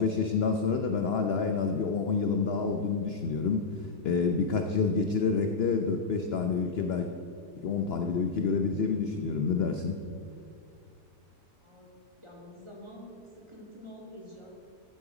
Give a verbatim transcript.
beş yaşından sonra da ben hala en az bir on yılım daha olduğunu düşünüyorum. Ee, birkaç yıl geçirerek de dört beş tane ülke, belki on tane bile ülke görebileceğimi düşünüyorum. Ne dersin?